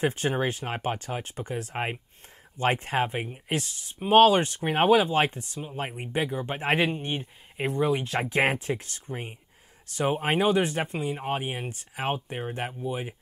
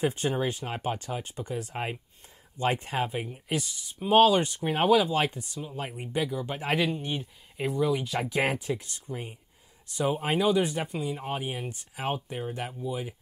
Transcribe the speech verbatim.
fifth generation iPod Touch because I liked having a smaller screen. I would have liked it slightly bigger, but I didn't need a really gigantic screen. So I know there's definitely an audience out there that would